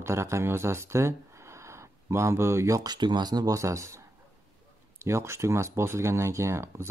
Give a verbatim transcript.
O'rta raqam yozasizda mana bu yoqish tugmasini bosasiz. Yoqish tugmasi bosilgandan keyin